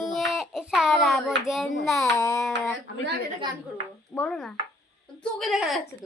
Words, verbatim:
সারা বোঝেন না, বলো না, তোকে দেখা যাচ্ছে তো।